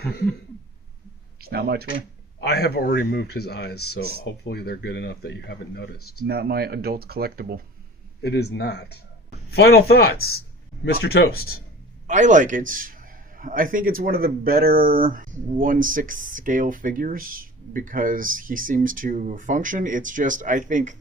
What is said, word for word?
It's not my toy. I have already moved his eyes, so hopefully they're good enough that you haven't noticed. Not my adult collectible. It is not. Final thoughts, Mister Toast. I like it. I think it's one of the better one sixth scale figures because he seems to function. It's just, I think